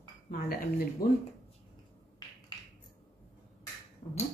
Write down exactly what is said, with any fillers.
معلقه من البن اهو.